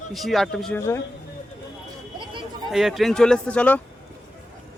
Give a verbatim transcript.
পিসি আটটা পিসি আছে। এই ট্রেন চলে এসছে, চলো।